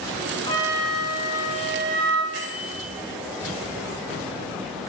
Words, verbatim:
(no speech)